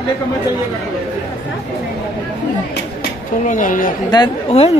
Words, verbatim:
चलो